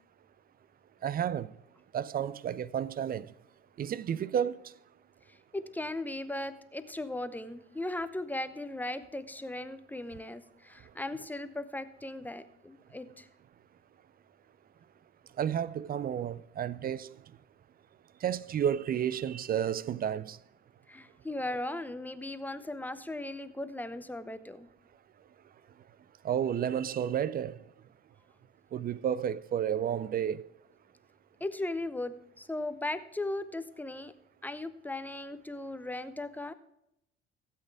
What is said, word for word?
I haven't. That sounds like a fun challenge. Is it difficult? It can be, but it's rewarding. You have to get the right texture and creaminess. I'm still perfecting that it. I'll have to come over and taste test your creations uh, sometimes. You are on. Maybe once I master a really good lemon sorbet too. Oh, lemon sorbet would be perfect for a warm day. It really would. So back to Tuscany. Are you planning to rent a car?